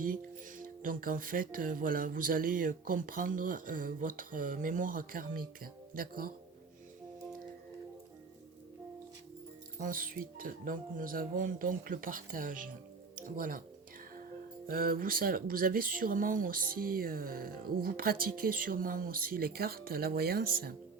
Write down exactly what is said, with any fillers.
Donc en fait, euh, voilà, vous allez euh, comprendre euh, votre euh, mémoire karmique, d'accord? Ensuite, donc nous avons donc le partage, voilà. Euh, vous, vous avez sûrement aussi, euh, ou vous pratiquez sûrement aussi les cartes, la voyance.